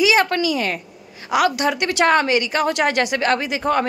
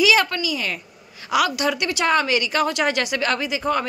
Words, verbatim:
ही अपनी है। आप धरती पे चाहे अमेरिका हो चाहे जैसे भी, अभी देखो